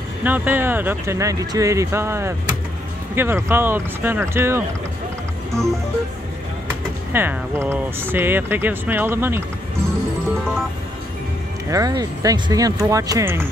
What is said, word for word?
Not bad, up to ninety-two eighty-five. We'll give it a follow-up spin or two. Yeah, we'll see if it gives me all the money. Alright, thanks again for watching.